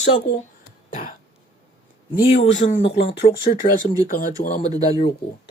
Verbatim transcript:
ko ta ni usang nuklang trok sir trasam ji kanga chunga madadali roko